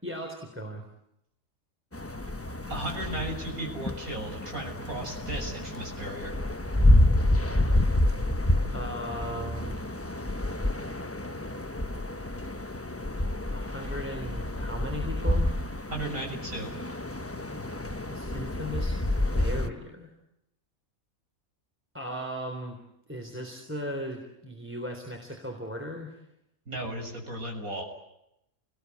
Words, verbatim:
Yeah, let's keep going. one hundred ninety-two people were killed trying to cross this infamous barrier. Um, one hundred and how many people? one hundred ninety-two. Infamous barrier. Um, is this the U S Mexico border? No, it is the Berlin Wall.